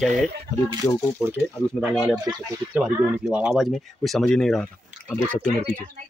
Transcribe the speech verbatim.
क्या है अभी वीडियो को फोड़ के अभी उसमें डालने वाले। अब देख सकते हो कितने भारी जो निकले, आवाज़ में कुछ समझ ही नहीं रहा था। अब देख सकते हो मेरे पीछे